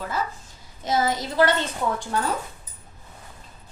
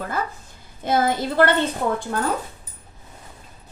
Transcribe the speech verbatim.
కూడా ఇవి కూడా తీసుకోవచ్చు మనం.